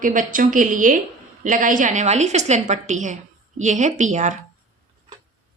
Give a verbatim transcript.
के बच्चों के लिए लगाई जाने वाली फिसलन पट्टी है। यह है पी आर।